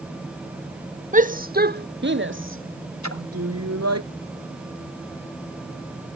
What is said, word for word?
Mister Venus, do you like